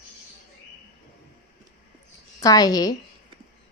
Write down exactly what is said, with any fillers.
काय हे